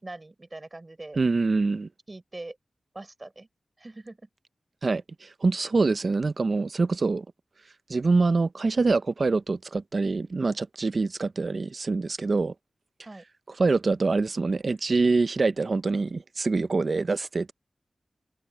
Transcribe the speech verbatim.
何みたいな感じでうんうん聞いてましたね。うん。はい。本当そうですよね。なんかもう、それこそ、自分もあの、会社ではコパイロットを使ったり、まあ、チャット ジーピーティー 使ってたりするんですけど、はい。コパイロットだとあれですもんね。エッジ開いたら本当にすぐ横で出せて